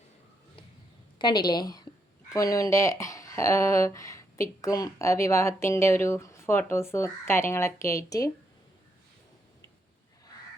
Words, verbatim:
കണ്ടില്ലേ, പൊന്നുവിൻ്റെ പിക്കും വിവാഹത്തിൻ്റെ ഒരു ഫോട്ടോസും കാര്യങ്ങളൊക്കെ ആയിട്ട്.